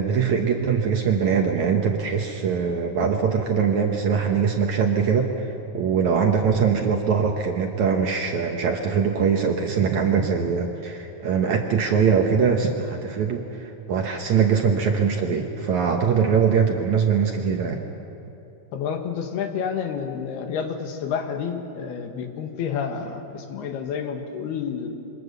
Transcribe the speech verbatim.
بتفرق جدا في جسم البني آدم. يعني أنت بتحس آه، بعد فترة كده من لعب السباحة إن جسمك شد كده. ولو عندك مثلا مشكلة في ظهرك إن أنت مش مش عارف تفرده كويس، أو تحس إنك عندك زي آه، مقتب شوية أو كده، السباحة هتفرده وهتحسن لك جسمك بشكل مش طبيعي. فأعتقد الرياضة دي هتبقى مناسبة لناس كتير يعني. طب انا كنت سمعت يعني ان إن رياضة السباحة دي آه، بيكون فيها اسمه ايه ده، زي ما بتقول